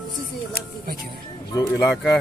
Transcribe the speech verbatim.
जो इलाका